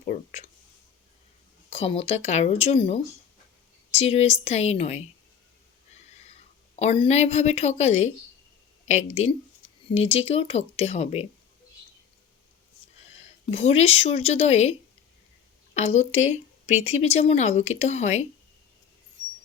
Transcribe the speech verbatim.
Support. ক্ষমতা কারোর জন্য চিরস্থায়ী নয়। অন্যায়ভাবে ঠকালে একদিন নিজেকেও ঠকতে হবে। ভোরের সূর্যোদয়ে আলোতে পৃথিবী যেমন আলোকিত হয়,